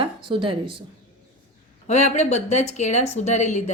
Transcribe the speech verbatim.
સુધારીશું. હવે આપણે બધા જ કેળા સુધારી લીધા